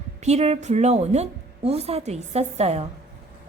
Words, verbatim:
비를 불러오는 우사도 있었어요.